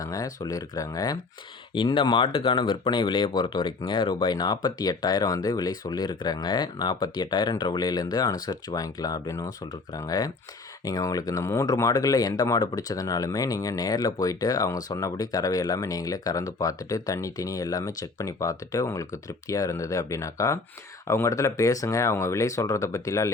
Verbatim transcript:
சொல்லியிருக்கிறாங்க. இந்த மாட்டுக்கான விற்பனை விலையை பொறுத்த வரைக்குங்க ரூபாய் நாற்பத்தி எட்டாயிரம் வந்து விலை சொல்லியிருக்கிறாங்க. நாற்பத்தி எட்டாயிரம்ன்ற விலையிலேருந்து அனுசரித்து வாங்கிக்கலாம் அப்படின்னு சொல்லியிருக்கிறாங்க. நீங்கள் உங்களுக்கு இந்த மூன்று மாடுகளில் எந்த மாடு பிடிச்சதுனாலுமே நீங்கள் நேரில் போயிட்டு அவங்க சொன்னபடி கறவை எல்லாமே நீங்களே கறந்து பார்த்துட்டு தண்ணி தண்ணி எல்லாமே செக் பண்ணி பார்த்துட்டு உங்களுக்கு திருப்தியாக இருந்தது அப்படின்னாக்கா அவங்க இடத்துல பேசுங்க. அவங்க விலை சொல்கிறத பற்றிலாம்